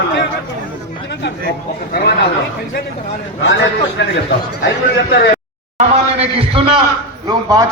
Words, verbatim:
రాలేదు చెప్తారు. ఇస్తున్నా నువ్వు